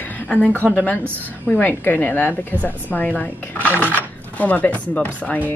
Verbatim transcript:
And then condiments, we won't go near there because that's my like um, all my bits and bobs that I use.